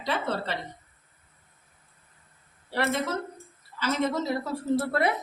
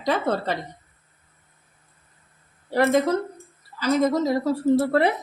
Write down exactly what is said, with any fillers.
একটা তরকারি। এবার দেখুন আমি দেখুন এরকম সুন্দর করে